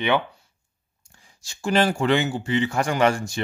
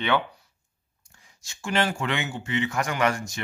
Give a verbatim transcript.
십구 년 고령인구 비율이 가장 낮은 지역